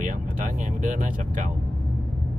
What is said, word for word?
Tại nghe mấy đứa nó sập cầu.